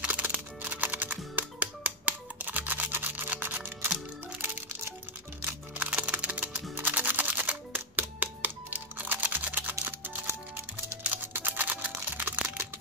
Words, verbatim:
(no speech)